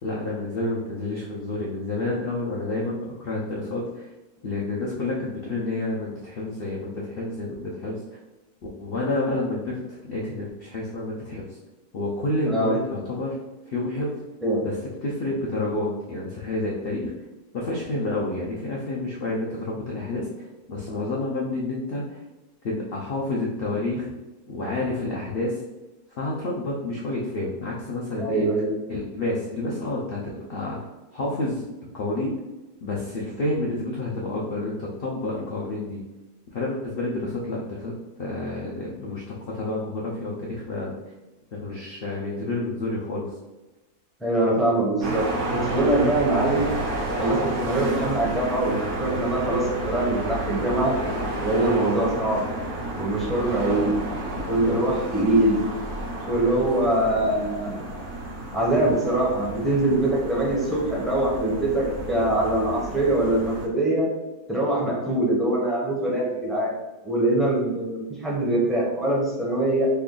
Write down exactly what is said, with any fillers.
لأ، أنا بالنسبة لي ما بتنزليش في نزولي من زمان أوي، وأنا دايمًا باكره الدراسات، لإن الناس كلّها كانت بتقول إن هي مادة حفظ، هي مادة حفظ، هي مادة حفظ، و وأنا بقى لمّا كبرت لقيت إن ما فيش حاجة اسمها مادة حفظ، هو كل آه. المواد يعتبر فيهم حفظ، فعلًا. بس بتفرق بدرجات، يعني مثلًا حاجة زي التاريخ ما فيهاش فهم أوي، يعني فيها فهم شوية إن أنت تربط الأحداث، بس معظمها مبني إن أنت تبقى حافظ التواريخ وعارف الأحداث، فهتربط بشوية فهم، عكس مثلًا إيه، أيوه، أيوه. الMaths الMaths آه، أنت هتبقى حافظ القوانين، بس الفهم نسبته هتبقى أكبر إن أنت تطبّق القوانين دي، فأنا بالنسبة لي الدراسات لأ، الدراسات آه، بمشتقاتها بقى جغرافيا وتاريخ ما ما كانوش بينزلوا لي من زوري خالص. أيوه أنا فاهمك بالضبط. بالنسبة لك بقى أنا عايز خلاص أنت قررت تمنع الجامعة وتختار إن أنا خلاص طلعت من تحت الجامعة، لأن الموضوع صعب والمشوار بعيد والمروح تقيل واللي هو عذاب بصراحة. بتنزل من بيتك تمانية الصبح تروح من بيتك على العصرية ولا المركزية تروح مقتول، اللي هو أنا هموت وأنام يا جدعان، ولقينا إن مفيش حد بيرتاح ولا في الثانوية